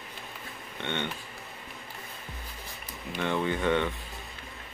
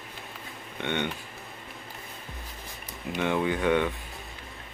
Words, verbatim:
And now we have